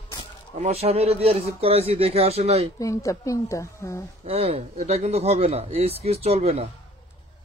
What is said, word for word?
আমার স্বামীর দিয়ে রিসিভ করাইছি, দেখে আসে নাই। পিনটা পিনটা হ্যাঁ, এটা কিন্তু হবে না, এই এক্সকিউজ চলবে না।